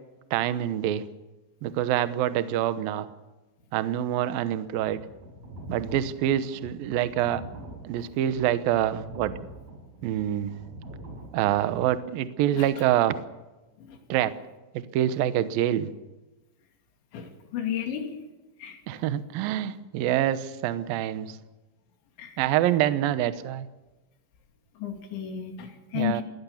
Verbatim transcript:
time in day because I have got a job now. I'm no more unemployed. But this feels like a this feels like a what? Mm, uh, what? It feels like a trap. It feels like a jail. Really? Yes, sometimes. I haven't done now, that's why. Okay. Thank Yeah. you.